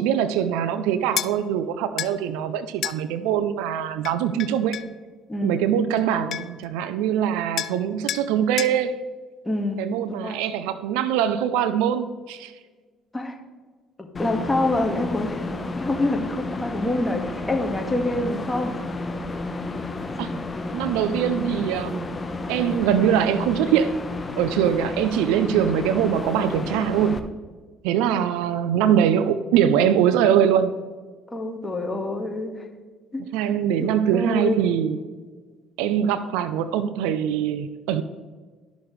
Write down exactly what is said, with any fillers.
biết là trường nào nó cũng thế cả thôi, dù có học ở đâu thì nó vẫn chỉ là mấy cái môn mà giáo dục chung chung ấy. Ừ. Mấy cái môn căn bản chẳng hạn như là thống xác suất thống kê, ừ. cái môn mà em phải học năm lần không qua được môn. Làm sao mà em có thể năm lần không qua được môn đấy? Em ở nhà chơi game được không? Năm đầu tiên thì uh, em gần như là em không xuất hiện ở trường cả, em chỉ lên trường mấy cái hôm mà có bài kiểm tra thôi. Thế là năm đấy điểm của em ối giời ơi luôn. Ôi trời ơi. Sang đến năm thứ hai thì em gặp phải một ông thầy ấn